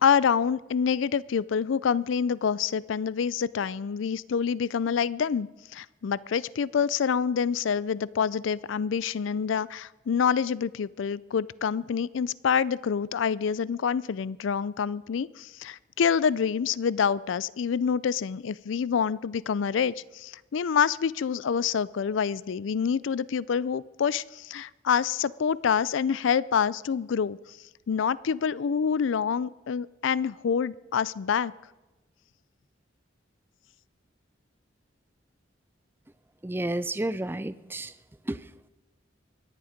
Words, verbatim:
around negative people who complain the gossip and the waste the time, we slowly become like them. But rich people surround themselves with the positive ambition and the knowledgeable people. Good company inspire the growth, ideas, and confident. Wrong company kill the dreams without us even noticing. If we want to become a rich, we must be choose our circle wisely. We need to the people who push us, support us, and help us to grow, not people who long uh, and hold us back. Yes, you're right.